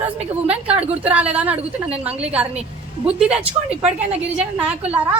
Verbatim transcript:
మీకు women card గుర్తు రాలేదా అని అడుగుతున్నాను నేను మంగ్లీ గారిని. బుద్ధి తెచ్చుకోండి ఇప్పటికైనా గిరిజన నాయకులారా.